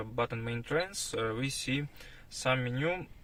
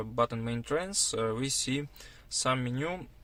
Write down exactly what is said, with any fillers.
button main trends, uh, we see some menu